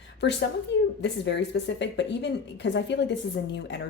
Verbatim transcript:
For some of you, this is very specific, but even because I feel like this is a new energy